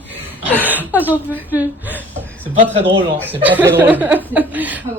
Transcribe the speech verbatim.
Attends, plus. C'est pas très drôle, hein. C'est pas très drôle.